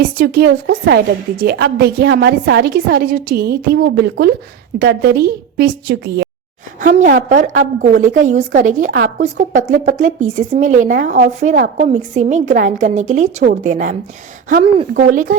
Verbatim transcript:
Piece चुकी है उसको साइड रख दीजिए। अब देखिए हमारी सारी की सारी जो चीनी थी वो बिल्कुल दरदरी पीस चुकी है। हम यहाँ पर अब गोले का यूज करेंगे। आपको इसको पतले पतले पीसेस में लेना है और फिर आपको मिक्सी में ग्राइंड करने के लिए छोड़ देना है। हम गोले का